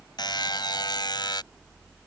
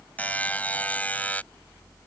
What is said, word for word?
(no speech)